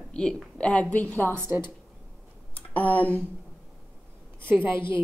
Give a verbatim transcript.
uh, replastered um, through their use.